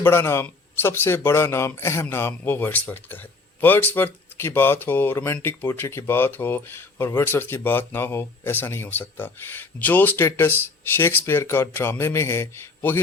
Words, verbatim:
बड़ा नाम, सबसे बड़ा नाम, अहम नाम वो वर्ड्सवर्थ का है। वर्ड्सवर्थ की बात हो, रोमांटिक पोइट्री की बात हो और वर्ड्सवर्थ की बात ना हो, ऐसा नहीं हो सकता। जो स्टेटस शेक्सपियर का ड्रामे में है वही